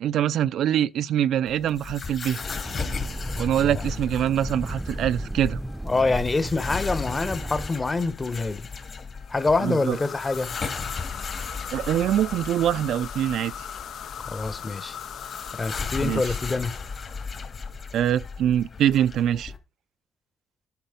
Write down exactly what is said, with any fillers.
انت مثلا تقول لي اسمي بني ادم بحرف الب، وانا اقول لك اسم جماد مثلا بحرف الالف كده. اه يعني اسم حاجة معينة بحرف معين تقولها لي. حاجة واحدة ولا بالظبط. كذا حاجة؟ هي ممكن تقول واحدة او اتنين عادي. خلاص ماشي. آه، تبتدي انت ولا ماشي. تبتدي انا؟ آه، ابتدي انت، ماشي.